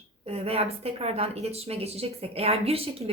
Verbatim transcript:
veya biz tekrardan iletişime geçeceksek, eğer bir şekilde